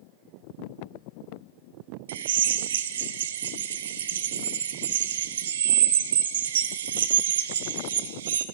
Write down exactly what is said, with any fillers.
(no speech)